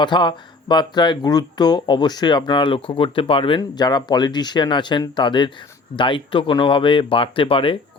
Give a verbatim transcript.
কথাবার্তায় গুরুত্ব অবশ্যই আপনারা লক্ষ্য করতে পারবেন। যারা পলিটিশিয়ান আছেন তাদের দায়িত্ব কোনোভাবে বাড়তে পারে।